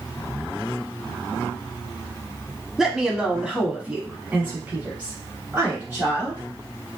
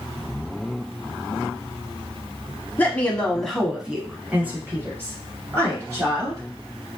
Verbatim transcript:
"Let me alone, the whole of you," answered Peters. "I ain't a child.